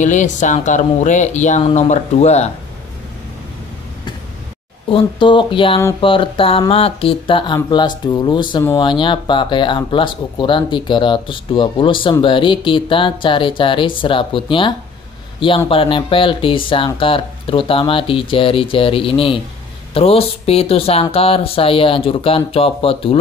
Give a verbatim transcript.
Pilih sangkar murai yang nomor dua. Untuk yang pertama kita amplas dulu semuanya pakai amplas ukuran tiga ratus dua puluh, sembari kita cari-cari serabutnya yang pada nempel di sangkar, terutama di jari-jari ini. Terus pitu sangkar saya anjurkan copot dulu.